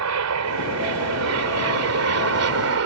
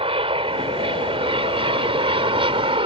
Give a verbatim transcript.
(no speech)